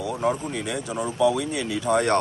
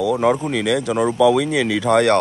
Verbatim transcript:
Nor Kunine, General Pawin, Nitaya.